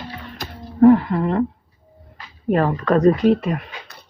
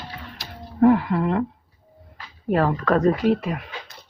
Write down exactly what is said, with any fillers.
Угу. Я вам показую квіти.